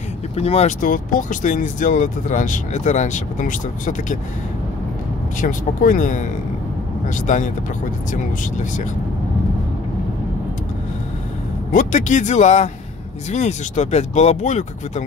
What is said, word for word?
И понимаю, что вот плохо, что я не сделал это раньше, это раньше, потому что все-таки чем спокойнее ожидание это проходит, тем лучше для всех. Вот такие дела. Извините, что опять балаболю, как вы там